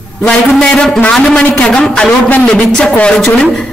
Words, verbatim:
വൈകുന്നേരം നാലു മണിക്കകം അലോട്ട്മെന്റ് ലഭിച്ച കോളേജുകളിൽ